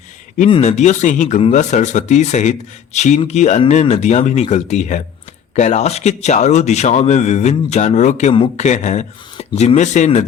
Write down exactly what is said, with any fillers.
इन नदियों से ही गंगा, सरस्वती सहित चीन की अन्य नदियां भी निकलती है। कैलाश के चारों दिशाओं में विभिन्न जानवरों के मुख्य हैं, जिनमें से